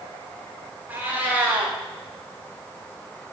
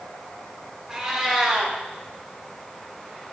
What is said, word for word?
(no speech)